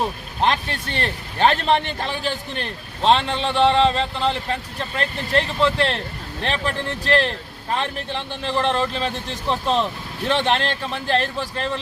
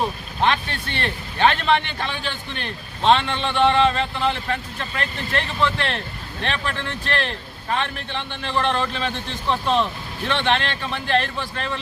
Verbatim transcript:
RTC యాజమాన్యం కలగజేసుకుని వానర్ల ద్వారా వేతనాలు పెంచే ప్రయత్నం చేయకపోతే రేపటి నుంచి కార్మికులందరినీ కూడా రోడ్ల మీద తీసుకొస్తాం. ఈరోజు అనేక మంది ఎయిర్ బస్ డ్రైవర్లు